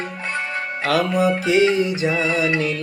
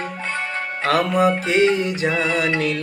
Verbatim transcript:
আমাকে জানে